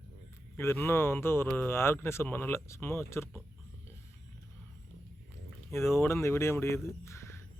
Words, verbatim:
இது இன்னும் வந்து ஒரு ஆர்கனைசர் பண்ணலை, சும்மா வச்சுருக்கோம். இதோடு இந்த வீடியோ முடியுது.